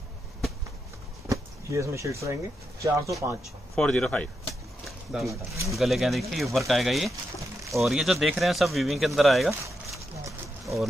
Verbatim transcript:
ये इसमें शेड्स रहेंगे चार सौ पाँच फोर जीरो फाइव। गले क्या देखिए वर्क आएगा ये, और ये जो देख रहे हैं सब वीविंग के अंदर आएगा और